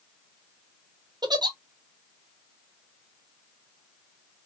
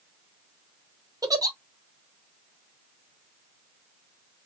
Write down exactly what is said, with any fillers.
(no speech)